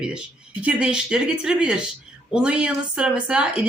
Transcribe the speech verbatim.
Fikir değişiklikleri getirebilir. Onun yanı sıra mesela